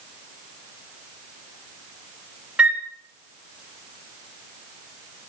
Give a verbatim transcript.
(no speech)